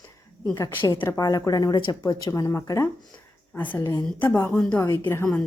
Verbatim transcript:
ఇంకా క్షేత్రపాలకుడు అని కూడా చెప్పవచ్చు మనం అక్కడ. అసలు ఎంత బాగుందో ఆ విగ్రహం అంతా.